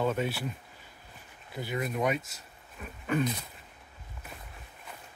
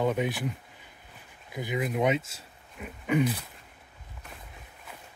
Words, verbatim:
elevation because you're in the whites.